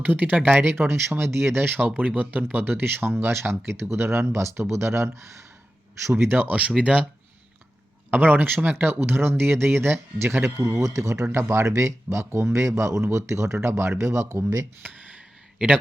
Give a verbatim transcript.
পদ্ধতিটা ডাইরেক্ট অনেক সময় দিয়ে দেয় স্বপরিবর্তন পদ্ধতির সংজ্ঞা, সাংকেতিক উদাহরণ, বাস্তব উদাহরণ, সুবিধা অসুবিধা। আবার অনেক সময় একটা উদাহরণ দিয়ে দিয়ে দেয় যেখানে পূর্ববর্তী ঘটনাটা বাড়বে বা কমবে বা অনুবর্তী ঘটনাটা বাড়বে বা কমবে। এটা